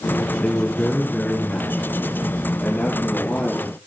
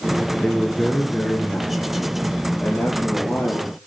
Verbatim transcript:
They were very, very natural. And after a while,